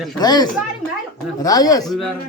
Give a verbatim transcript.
Reis. Reis.